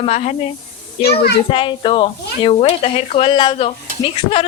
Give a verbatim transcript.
એમાં હે ને એવું બધું થાય તો એવું હોય તો હેરખું હલાવજો મિક્સ કરો